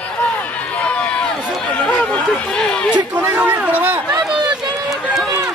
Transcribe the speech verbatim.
¡Vamos, chico negro, viejo, nomás!